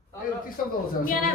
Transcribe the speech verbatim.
Ti sto